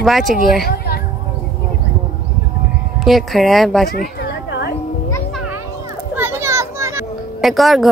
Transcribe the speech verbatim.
बच गया, ये खड़ा है बच गया। एक और